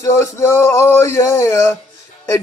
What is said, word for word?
So slow, oh yeah.